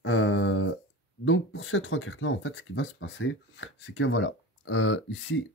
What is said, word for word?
Euh, donc, pour ces trois cartes-là, en fait, ce qui va se passer, c'est que voilà, euh, ici,